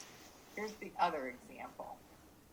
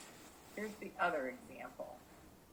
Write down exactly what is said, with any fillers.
Here's the other example.